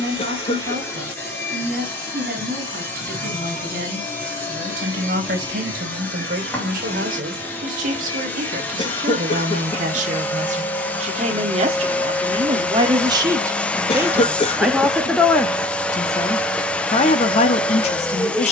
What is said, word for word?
And also help us. And yet he had no heart to begin life again. No tempting offers came to him from great commercial houses, whose chiefs were eager to secure the well-known cashier of Moscow. She came in yesterday afternoon as white as a sheet. Her face was right off at the door. He said, I have a vital interest in the issue.